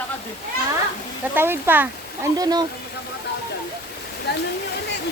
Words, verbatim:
Ha? Tatawid pa. Andun, no?